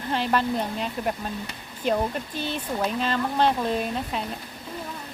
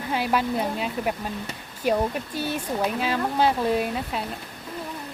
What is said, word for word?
ให้บ้านเมืองเนี่ยคือแบบมันเขียวกระจี้สวยงามมากๆเลยนะคะเนี่ย